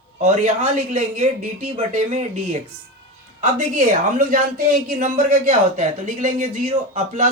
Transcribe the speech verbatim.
और यहाँ लिख लेंगे डी टी बटे में डी एक्स। अब देखिए हम लोग जानते हैं कि नंबर का क्या होता है, तो लिख लेंगे जीरो, अब प्लस